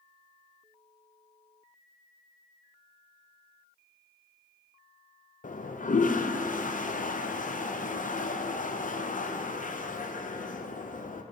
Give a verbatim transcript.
(no speech)